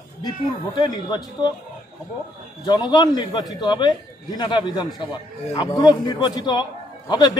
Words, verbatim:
বিপুল ভোটে নির্বাচিত হব, জনগণ নির্বাচিত হবে দিনাটা বিধানসভা, আব্দুল নির্বাচিত হবে।